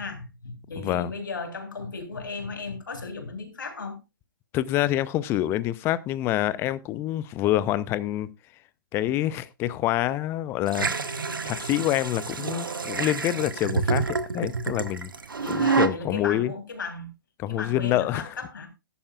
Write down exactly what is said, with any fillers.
À, vậy thì Vâng. bây giờ trong công việc của em á, em có sử dụng đến tiếng Pháp hông? Thực ra thì em không sử dụng đến tiếng Pháp nhưng mà em cũng vừa hoàn thành cái cái khóa, gọi là, thạc sĩ của em là cũng cũng liên kết với cả trường của Pháp chị ạ. Đấy, tức là mình cũng, kiểu, Vậy là có cái bằng mối của cái bằng có cái mối bằng của duyên em là nợ. bằng cấp hả?